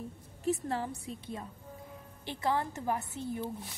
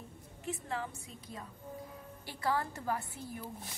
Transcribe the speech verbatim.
किस नाम से किया? एकांतवासी योगी।